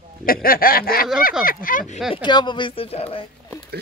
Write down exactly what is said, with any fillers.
Yeah. They're welcome. Careful, Mister Charlie.